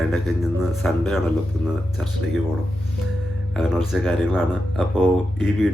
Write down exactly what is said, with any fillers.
അതിൻ്റെ കഴിഞ്ഞ് സൺഡേ ആണല്ലോ, ഇന്ന് ചർച്ചിലേക്ക് പോകണം. അങ്ങനെ കുറച്ച് കാര്യങ്ങളാണ്. അപ്പോൾ ഈ വീഡിയോ